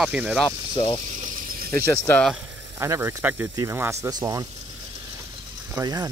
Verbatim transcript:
topping it up. So it's just, uh, I never expected it to even last this long. But yeah.